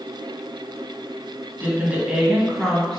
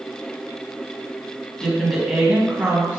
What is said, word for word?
De eigen prompt